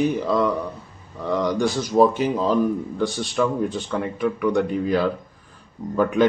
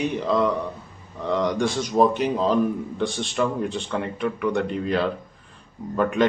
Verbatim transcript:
Uh, uh, this is working on the system which is connected to the D V R, but let